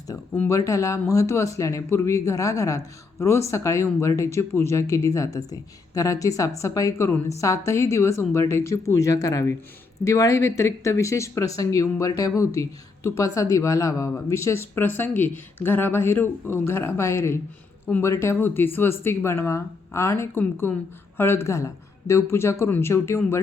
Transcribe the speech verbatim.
उंबरठ्याला महत्त्व असल्याने पूर्वी घराघरात रोज सकाळी उंबरठ्याची पूजा केली जात असे. घराची साफसफाई करून सातही दिवस उंबरठ्याची पूजा करावी. दिवाळी व्यतिरिक्त विशेष प्रसंगी उंबरठ्याभोवती तुपाचा दिवा लावावा. विशेष प्रसंगी घराबाहेर घराबाहेरील उंबरठ्याभोवती स्वस्तिक बनवा आणि कुमकुम हळद घाला. देवपूजा करून शेवटी उंबर